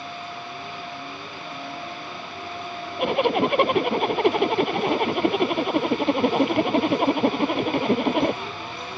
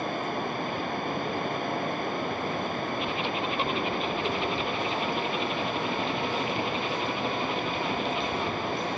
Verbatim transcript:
(no speech)